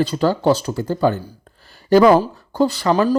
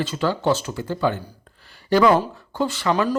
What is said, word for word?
কিছুটা কষ্ট পেতে পারেন এবং খুব সামান্য